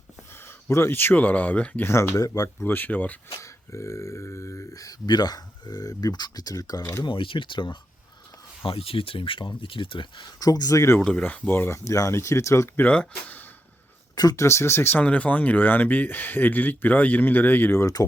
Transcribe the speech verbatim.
Burada içiyorlar abi genelde. Bak burada şey var. Ee, bira. Ee, bir buçuk litrelik galiba değil mi? O iki litre mi? Ha iki litreymiş lan. iki litre. Çok ucuza geliyor burada bira bu arada. Yani iki litrelik bira Türk lirasıyla seksen liraya falan geliyor. Yani bir ellilik bira yirmi liraya geliyor böyle top.